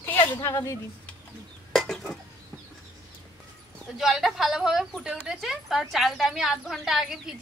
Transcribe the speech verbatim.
ঠিক আছে ঢাকা দিয়ে দিই। তো জলটা ভালোভাবে ফুটে উঠেছে, তার চালটা আমি আধ ঘন্টা আগে ভিজিয়ে